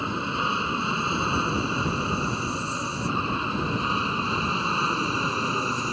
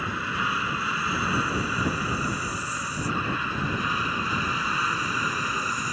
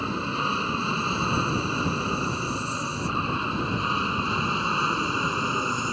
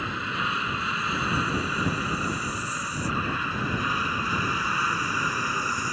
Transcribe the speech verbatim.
(no speech)